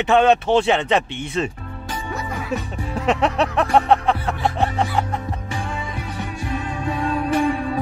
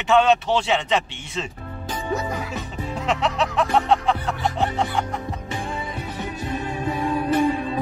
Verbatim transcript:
外套要脱下来再比一次。